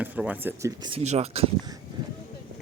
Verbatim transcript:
Інформація тільки свіжак.